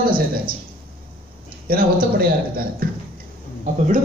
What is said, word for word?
சேர்த்தாச்சு. ஏன்னா ஒத்தப்படையா இருக்குதானே. அப்ப விடு